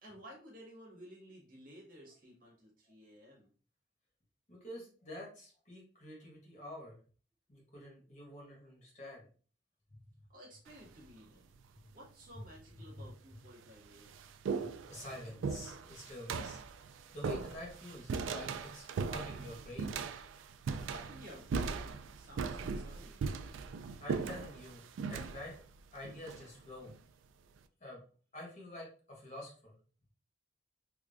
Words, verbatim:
And why would anyone willingly delay their sleep until three a m? Because that's peak creativity hour. You couldn't, you wouldn't understand. Oh, explain it to me then. What's so magical about two forty-five a m? The silence, the stillness, the way the night feels like it's calling your brain. In your brain sounds exciting. I'm telling you, at night, ideas just flow. Uh, I feel like a philosopher.